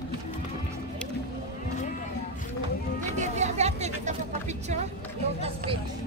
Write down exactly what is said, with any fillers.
Ate, kita po pa picture. Lotus Beach.